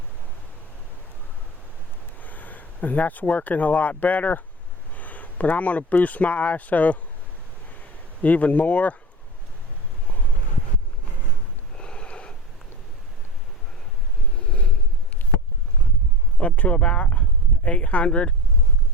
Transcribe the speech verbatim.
And that's working a lot better. But I'm going to boost my I S O even more. Up to about eight hundred.